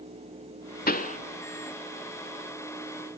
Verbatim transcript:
(no speech)